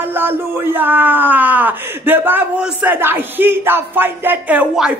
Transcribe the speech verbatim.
Hallelujah. The Bible said that he that findeth a wife